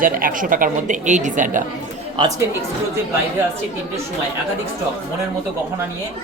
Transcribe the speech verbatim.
একশো টাকার মধ্যে এই ডিজাইনটা। আজকের এক্সক্লুসিভ লাইভে আসছে তিনটের সময়, একাধিক স্টক, মনের মতো গহনা নিয়ে